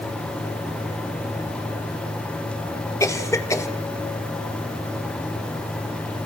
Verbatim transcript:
(no speech)